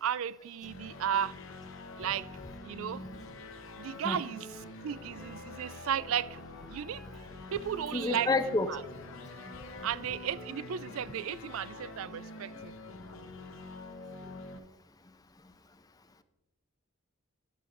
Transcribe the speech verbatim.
R A P D R, like you know, the guy Hmm. is sick. Is is is a side like you need people He's don't a like this psycho. man, and they hate in the prison itself. They hate him at the same time respect him.